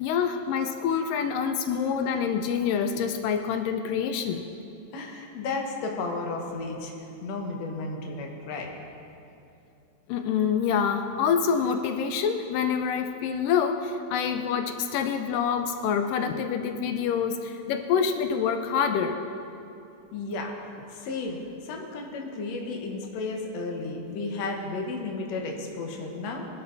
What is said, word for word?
Yeah, my school friend earns more than engineers just by content creation. Mm-mm, yeah, also motivation. Whenever I feel low, I watch study vlogs or productivity videos. They push me to work harder.